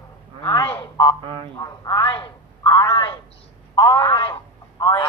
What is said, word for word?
I I I I I I